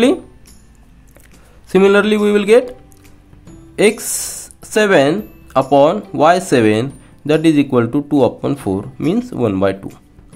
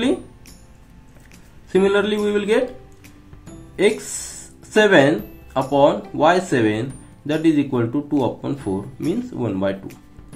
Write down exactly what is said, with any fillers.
Similarly, we will get x seven upon y seven, that is equal to two upon four, means one by two.